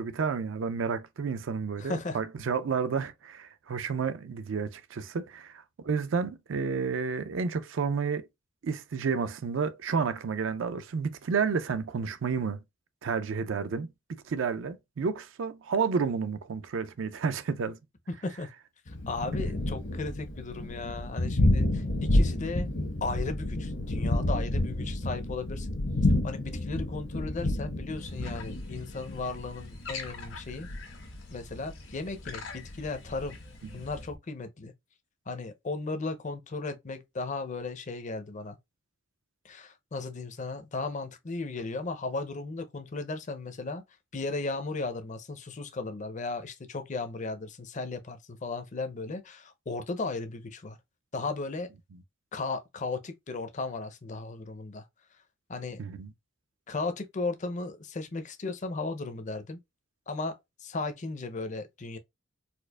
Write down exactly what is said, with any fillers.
Biter mi ya? Ben meraklı bir insanım böyle. Farklı cevaplarda hoşuma gidiyor açıkçası. O yüzden eee, en çok sormayı isteyeceğim aslında şu an aklıma gelen daha doğrusu bitkilerle sen konuşmayı mı tercih ederdin? Bitkilerle yoksa hava durumunu mu kontrol etmeyi tercih ederdin? Abi çok kritik bir durum ya. Hani şimdi ikisi de ayrı bir güç. Dünyada ayrı bir güce sahip olabilirsin. Hani bitkileri kontrol edersen biliyorsun yani insanın varlığının en önemli şeyi mesela yemek yemek, bitkiler, tarım bunlar çok kıymetli. Hani onlarla kontrol etmek daha böyle şey geldi bana. Nasıl diyeyim sana, daha mantıklı gibi geliyor ama hava durumunu da kontrol edersen mesela bir yere yağmur yağdırmazsın, susuz kalırlar veya işte çok yağmur yağdırırsın, sel yaparsın falan filan böyle. Orada da ayrı bir güç var. Daha böyle ka- kaotik bir ortam var aslında hava durumunda. Hı Hani hı. kaotik bir ortamı seçmek istiyorsam hava durumu derdim. Ama sakince böyle dünya